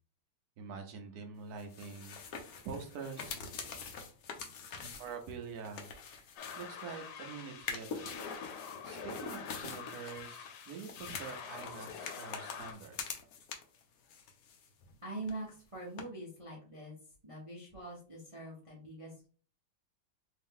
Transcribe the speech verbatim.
Imagine dim lighting, posters, memorabilia, just like a mini theater. So, theaters, do you prefer IMAX or standard? IMAX for movies like this, the visuals deserve the biggest